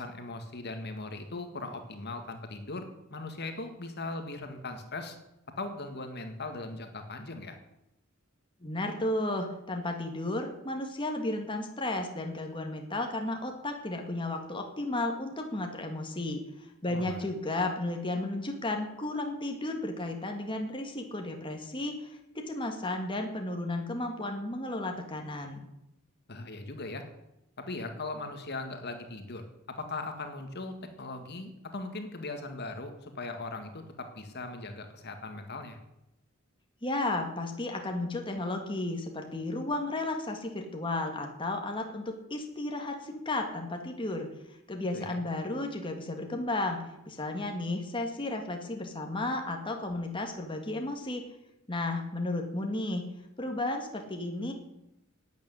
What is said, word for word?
emosi dan memori itu kurang optimal tanpa tidur, manusia itu bisa lebih rentan stres atau gangguan mental dalam jangka panjang ya? Benar tuh, tanpa tidur, manusia lebih rentan stres dan gangguan mental karena otak tidak punya waktu optimal untuk mengatur emosi. Banyak Wah, juga penelitian menunjukkan kurang tidur berkaitan dengan risiko depresi, kecemasan, dan penurunan kemampuan mengelola tekanan. bahaya juga ya. Tapi ya, kalau manusia nggak lagi tidur, apakah akan muncul teknologi atau mungkin kebiasaan baru supaya orang itu tetap bisa menjaga kesehatan mentalnya? Ya, pasti akan muncul teknologi seperti ruang relaksasi virtual atau alat untuk istirahat singkat tanpa tidur. Gitu Kebiasaan ya. baru juga bisa berkembang, misalnya nih sesi refleksi bersama atau komunitas berbagi emosi. Nah, menurutmu nih, perubahan seperti ini